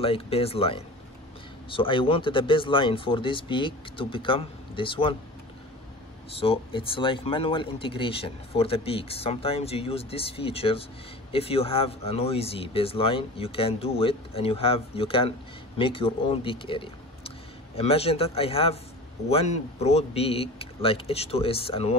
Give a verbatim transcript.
like baseline. So I wanted the baseline for this peak to become this one. So it's like manual integration for the peaks. Sometimes you use these features. If you have a noisy baseline, you can do it, and you have you can make your own peak area. Imagine that I have one broad peak like H two S and one